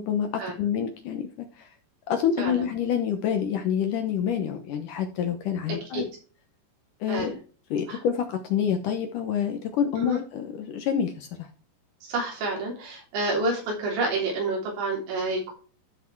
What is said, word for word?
ربما أقدم نعم، منك يعني، فأظن أنه فعلًا، يعني لن يبالي، يعني لن يمانع يعني حتى لو كان عن أكيد، آآ فعلًا، تكون فقط النية طيبة وتكون أمور اهم. آآ جميلة صراحة. صح فعلًا، آآ أوافقك الرأي لأنه طبعًا آآ